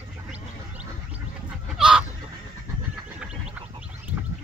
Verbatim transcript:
(no speech)